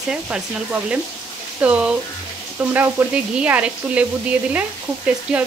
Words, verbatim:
Personal problem. তো তোমরা উপর দিয়ে ঘি আর একটু লেবু দিয়ে দিলে খুব টেস্টি হবে।